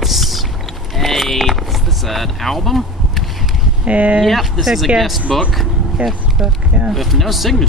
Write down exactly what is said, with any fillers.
It's a, is this an album? Uh, yep, this is a guest, guest book. Guest book, yeah. With no signature.